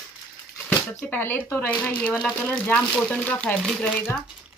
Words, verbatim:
सबसे पहले तो रहेगा ये वाला कलर, जाम कॉटन का फैब्रिक रहेगा